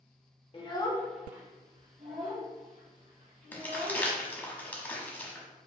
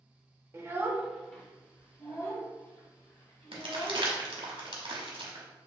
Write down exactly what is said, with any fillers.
No. No. No.